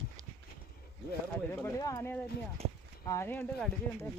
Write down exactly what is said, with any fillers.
അതിനെ ആന തന്നെയാ, ആനയുണ്ട് കടുവയുണ്ട്.